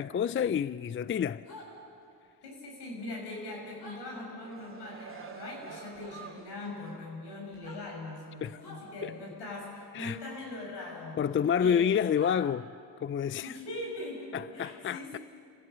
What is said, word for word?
cosa y guillotina. Sí, sí, sí. Mira, te, mira, te juntabas a tomar unos mates por ahí y ya te guillotinaban por reunión ilegal, más o menos. Así que no estás, no estás en lo errado. Por tomar bebidas de Eh, vago, como decía. sí, sí, sí.